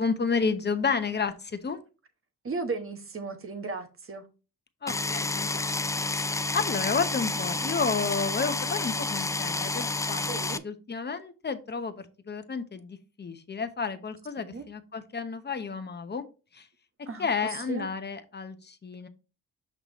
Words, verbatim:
Buon pomeriggio. Bene, grazie. Tu? Io benissimo, ti ringrazio. Okay. Allora, guarda un po', io volevo parlare un po' con te del fatto Sì? che ultimamente trovo particolarmente difficile fare qualcosa che Sì. fino a qualche anno fa io amavo, e che Ah, è ossia? andare al cine.